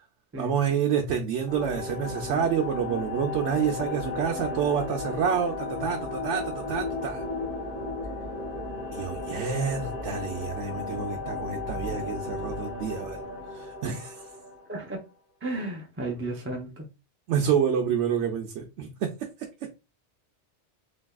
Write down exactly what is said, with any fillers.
Vamos a ir extendiéndola de ser necesario, pero por lo pronto nadie salga de su casa, todo va a estar cerrado, ta ta ta ta ta ta ta ta ta ta. Y oye, dale, y ahora yo me tengo que estar con esta vieja aquí encerrado todo el día, ¿vale? Ay, Dios santo. Eso fue lo primero que pensé.